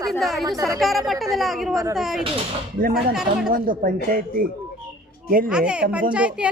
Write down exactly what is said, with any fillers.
ಇದು ಸರ್ಕಾರ ಮಟ್ಟದಲ್ಲಿ ಆಗಿರುವಂತ ಇದು. ಇಲ್ಲ ಮೇಡಮ್, ತಮ್ಮೊಂದು ಪಂಚಾಯತಿ ಎಲ್ಲಿ ತಮ್ಮೊಂದು